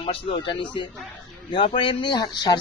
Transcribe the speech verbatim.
আমার সাথে ওটা নিছে নেওয়ার পর এমনি